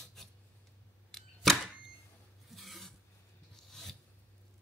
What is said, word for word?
(no speech)